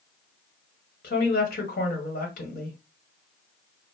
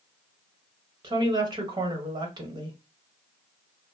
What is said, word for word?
Toni left her corner reluctantly.